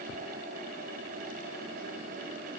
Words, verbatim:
(no speech)